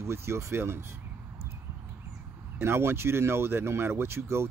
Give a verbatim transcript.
with your feelings. And I want you to know that no matter what you go